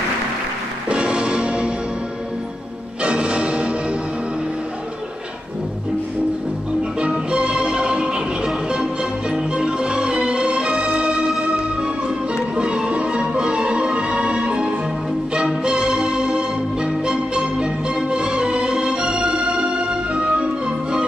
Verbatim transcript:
(no speech)